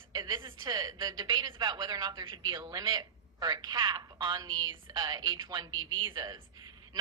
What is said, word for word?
This is to, the debate is about whether or not there should be a limit or a cap on these uh, H one B visas.